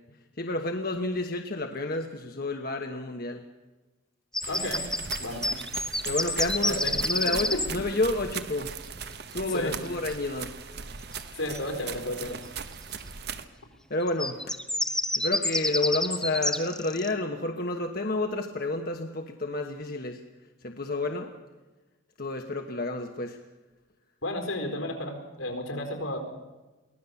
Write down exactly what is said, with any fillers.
Sí, pero fue en dos mil dieciocho la primera vez que se usó el V A R en un mundial. Ok. Bueno. Pero bueno, quedamos nueve a ocho, nueve yo, ocho tú. Estuvo sí. bueno, estuvo reñido. Sí, estuvo chévere. Pero bueno, espero que lo volvamos a hacer otro día, a lo mejor con otro tema u otras preguntas un poquito más difíciles. Se puso bueno. Estuvo, espero que lo hagamos después. Bueno, sí, yo también espero. Eh, muchas gracias por